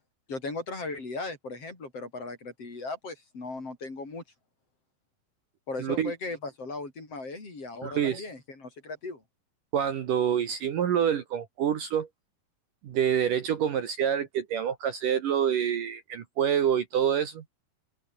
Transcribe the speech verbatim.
Yo tengo otras habilidades, por ejemplo, pero para la creatividad, pues no, no tengo mucho. Por eso Luis, fue que pasó la última vez y ahora Luis, también, es que no soy creativo. Cuando hicimos lo del concurso de derecho comercial, que teníamos que hacer lo de el juego y todo eso,